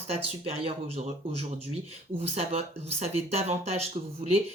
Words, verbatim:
stade supérieur aujourd'hui, où vous savez, vous savez davantage ce que vous voulez,